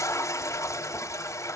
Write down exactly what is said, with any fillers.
(no speech)